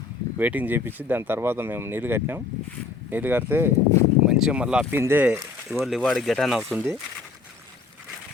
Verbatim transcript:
Waiting చేయించి దాని తర్వాత మేము నీళ్ళు కట్టినాం. నీళ్ళు కడితే మంచిగా మళ్ళీ అప్పిందే ఇగో లివాడి గెటాన్ అవుతుంది.